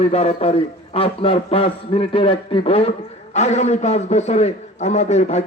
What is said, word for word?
এগারো তারিখ আপনার পাঁচ মিনিটের একটি ভোট আগামী পাঁচ বছরে আমাদের